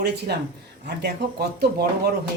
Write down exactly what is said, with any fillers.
করেছিলাম আর দেখো কত বড় বড় হয়ে